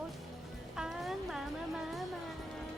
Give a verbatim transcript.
Ah, mama, mama.